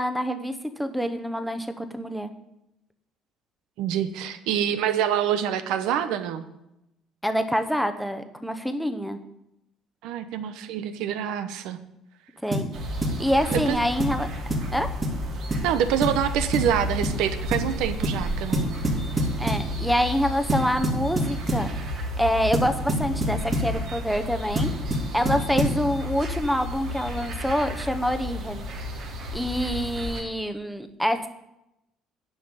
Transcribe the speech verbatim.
na revista e tudo, ele numa lancha com outra mulher. Entendi. E, mas ela hoje ela é casada, não? Ela é casada com uma filhinha. Ai, tem uma filha, que graça. Tem. E assim, depois... aí em relação... Hã? Não, depois eu vou dar uma pesquisada a respeito, porque faz um tempo já que eu não... É, e aí em relação à música, é, eu gosto bastante dessa Quero Poder também. Ela fez o, o último álbum que ela lançou, chama Origen. E... É,